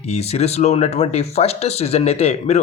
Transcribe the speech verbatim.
ఈ సిరీస్లో ఉన్నటువంటి ఫస్ట్ సీజన్ అయితే మీరు